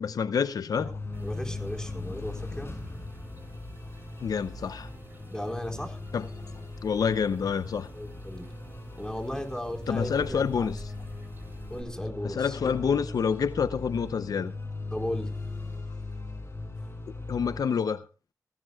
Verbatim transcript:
بس ما تغشش ها. بغش بغش والله فاكر. جامد صح بأمانة صح؟ طب والله جامد اه صح. انا والله ده قلت طب هسألك سؤال بونس. قول لي سؤال بونس. هسألك سؤال بونس ولو جبته هتاخد نقطة زيادة. طب قول لي هما كام لغة؟